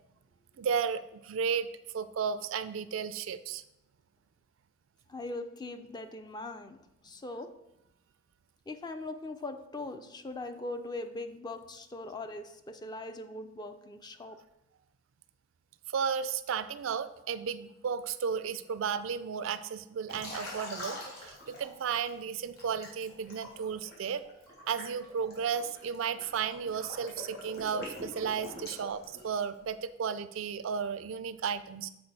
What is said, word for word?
They are great for curves and detailed shapes. I will keep that in mind. So, if I'm looking for tools, should I go to a big box store or a specialized woodworking shop? For starting out, a big box store is probably more accessible and affordable. You can find decent quality beginner tools there. As you progress, you might find yourself seeking out specialized shops for better quality or unique items.